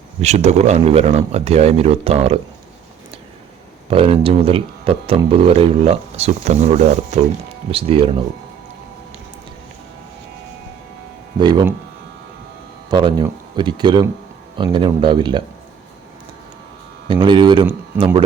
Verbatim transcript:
വിശുദ്ധ ഖുർആൻ വിവരണം അധ്യായം ഇരുപത്തി ആറ്. പതിനഞ്ച് മുതൽ പത്തൊമ്പത് വരെയുള്ള സൂക്തങ്ങളുടെ അർത്ഥവും വിശദീകരണവും. ദൈവം പറഞ്ഞു, ഒരിക്കലും അങ്ങനെ ഉണ്ടാവില്ല. നിങ്ങളിരുവരും നമ്മുടെ